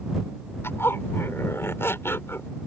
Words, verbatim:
(no speech)